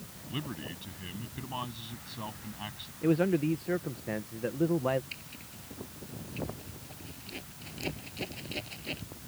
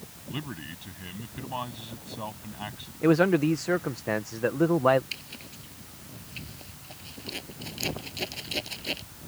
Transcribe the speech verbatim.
Liberty, to him, epitomizes itself in action. It was under these circumstances that little by